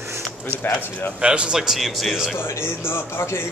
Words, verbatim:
Where's the Babsy though? Patterson's like T M Z. Like. In the parking